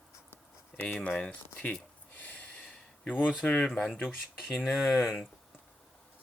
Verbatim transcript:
a 마이너스 t 이것을 만족시키는